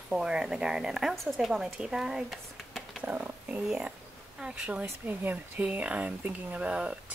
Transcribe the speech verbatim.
for the garden. I also save all my tea bags, so yeah. Actually, speaking of tea, I'm thinking about